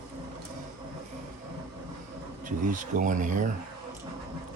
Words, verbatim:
Do these go in here?